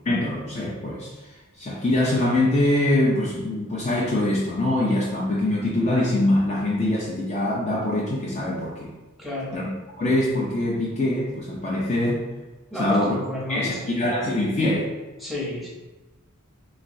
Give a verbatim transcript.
Mentor, sí, pues Shakira solamente pues, pues ha hecho esto, ¿no? Y ya está, un pequeño titular y sin más. La gente ya, se, ya da por hecho que sabe por qué. Claro. Pero a lo mejor es porque Piqué, pues al parecer, Le se ha ha dado puesto los cuernos. cuenta que Shakira le ha sido infiel. Sí, sí.